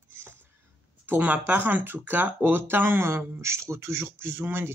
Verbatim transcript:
Pour ma part, en tout cas, autant euh, je trouve toujours plus ou moins des